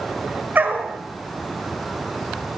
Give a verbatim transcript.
(no speech)